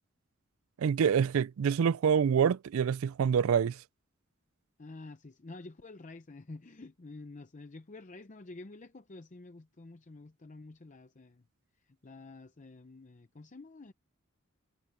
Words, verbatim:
En que es que yo solo he jugado Word y ahora estoy jugando Rise. Ah, sí, sí. No, yo jugué el Rise. eh. No sé, yo jugué el Rise, no llegué muy lejos, pero sí me gustó mucho, me gustaron mucho las, eh, las, em, eh, ¿cómo se llama?